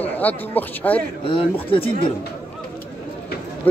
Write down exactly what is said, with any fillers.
هاد المخ شحال؟ المخ ثلاثين درهم.